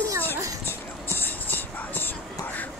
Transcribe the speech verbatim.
七六七七八十八十。